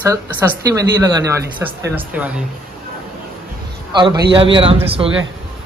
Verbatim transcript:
सस्ती मेहंदी लगाने वाली, सस्ते नस्ते वाली। और भैया भी आराम से सो गए।